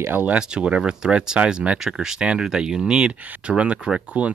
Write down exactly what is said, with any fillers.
L S to whatever thread size, metric, or standard that you need to run the correct coolant